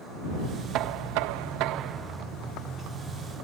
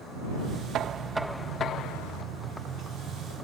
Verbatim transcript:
(no speech)